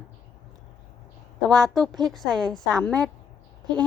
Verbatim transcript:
แต่ว่าตู้พริกใส่สามเม็ดพริก